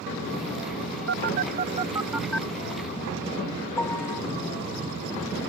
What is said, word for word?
(no speech)